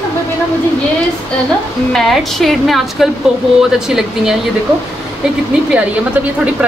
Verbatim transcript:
But ना मुझे ये ना मैट शेड में आजकल बहुत अच्छी लगती हैं। ये देखो ये कितनी प्यारी है, मतलब ये थोड़ी